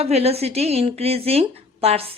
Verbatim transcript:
velocity increasing person.